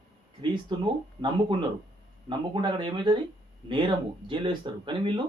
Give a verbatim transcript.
క్రీస్తును నమ్ముకున్నారు, నమ్ముకుంటే అక్కడ ఏమవుతుంది, నేరము, జైలు వేస్తారు. కానీ వీళ్ళు